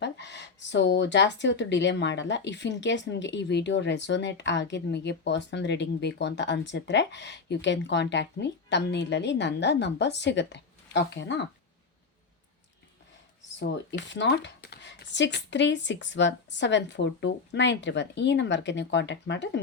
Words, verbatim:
Simple. So ಜಾಸ್ತಿ ಹೊತ್ತು delay ಮಾಡಲ್ಲ. ಇಫ್ ಇನ್ ಕೇಸ್ ನಿಮಗೆ ಈ ವಿಡಿಯೋ ರೆಸೋನೇಟ್ ಆಗಿ ನಿಮಗೆ ಪರ್ಸ್ನಲ್ ರೀಡಿಂಗ್ ಬೇಕು ಅಂತ ಅನಿಸಿದ್ರೆ ಯು ಕ್ಯಾನ್ ಕಾಂಟ್ಯಾಕ್ಟ್ ಮೀ. ತಮ್ನೇಲಲ್ಲಿ ನನ್ನ ನಂಬರ್ ಸಿಗುತ್ತೆ, ಓಕೆನಾ? So if not six three six one seven four to nine three one ಈ ನಂಬರ್ಗೆ ನೀವು ಕಾಂಟ್ಯಾಕ್ಟ್ ಮಾಡಿದ್ರೆ